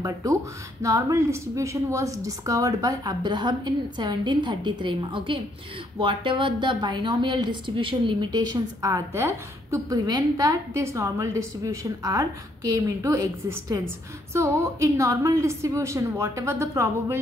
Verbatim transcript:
Number two, normal distribution was discovered by Abraham in seventeen thirty-three. Okay, whatever the binomial distribution limitations are there, to prevent that, this normal distribution are came into existence. So in normal distribution, whatever the probability